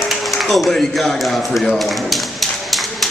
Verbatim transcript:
Oh, Lady Gaga for y'all.